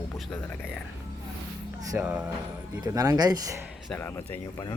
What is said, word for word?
ubos na talaga yan. So dito na lang guys, salamat sa inyong panonood.